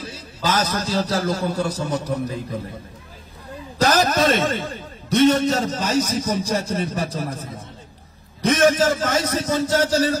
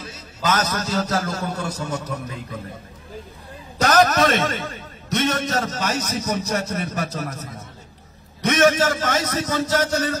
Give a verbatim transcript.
बासठी हजार लोकंकर समर्थन नहीं गले दुई हजार बाईस पंचायत निर्वाचन आसला दुई हजार बाईस पंचायत